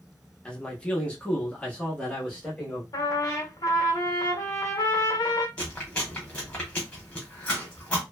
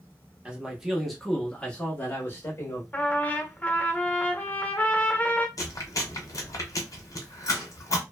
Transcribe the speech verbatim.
As my feelings cooled, I saw that I was stepping over...